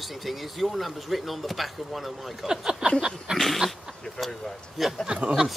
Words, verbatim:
The interesting thing is your number's written on the back of one of my cards. You're very right. Yeah.